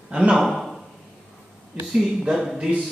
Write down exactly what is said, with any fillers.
And now you see that this